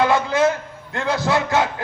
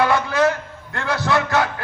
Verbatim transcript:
লাগলে দিবে সরকার।